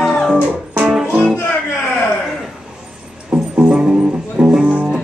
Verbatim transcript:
(no speech)